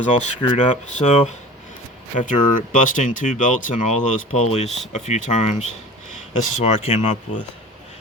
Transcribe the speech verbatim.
It's all screwed up. So after busting two belts and all those pulleys a few times, this is what I came up with.